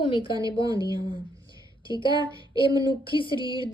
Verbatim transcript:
ਭੂਮਿਕਾ ਨਿਭਾਉਂਦੀਆਂ ਵਾ। ਠੀਕ ਆ, ਇਹ ਮਨੁੱਖੀ ਸਰੀਰ